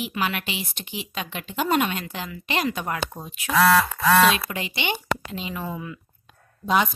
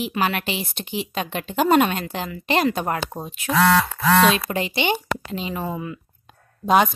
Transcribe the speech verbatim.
మన టేస్ట్కి తగ్గట్టుగా మనం ఎంత అంటే అంత వాడుకోవచ్చు. సో ఇప్పుడైతే నేను బాస్